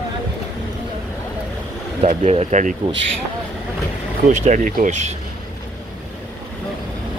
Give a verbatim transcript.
Tadi tali kus. Kus tali kus.